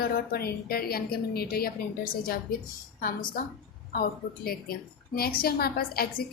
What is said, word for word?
और प्रिंटर यानी कि मनीटर या प्रिंटर से जब भी हम उसका आउटपुट लेते हैं। नेक्स्ट है हमारे पास एग्जीक्यूट